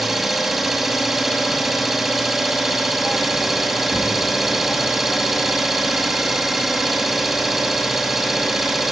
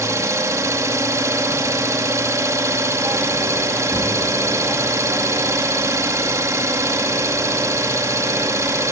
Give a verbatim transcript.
(no speech)